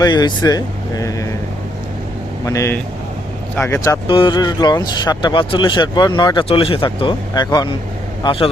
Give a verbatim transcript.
হয়েছে মানে আগে চাঁদপুর লঞ্চ সাতটা পাঁচচল্লিশের পর নয়টা চল্লিশে থাকতো, এখন আসা